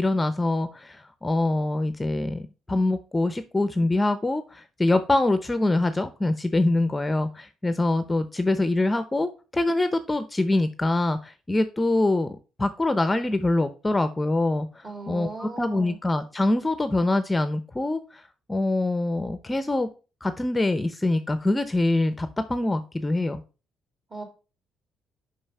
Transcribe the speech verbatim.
일어나서 어 이제 밥 먹고 씻고 준비하고 이제 옆방으로 출근을 하죠. 그냥 집에 있는 거예요. 그래서 또 집에서 일을 하고 퇴근해도 또 집이니까 이게 또 밖으로 나갈 일이 별로 없더라고요. 어 그렇다 어. 보니까 장소도 변하지 않고 어 계속 같은 데에 있으니까 그게 제일 답답한 것 같기도 해요. 어.